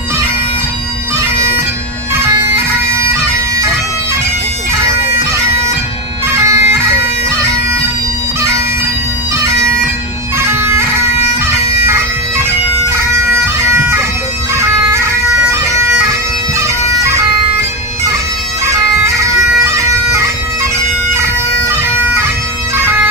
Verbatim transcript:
(no speech)